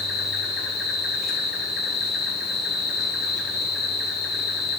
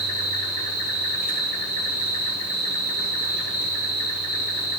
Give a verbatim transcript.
(no speech)